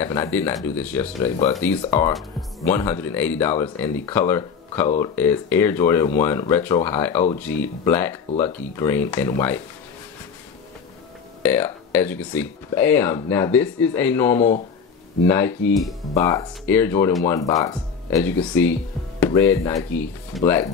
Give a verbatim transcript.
And I did not do this yesterday, but these are one hundred eighty dollars, and the color code is Air Jordan one Retro High O G Black, Lucky Green, and White. Yeah, as you can see, bam. Now this is a normal Nike box, Air Jordan one box. As you can see, red Nike, black box.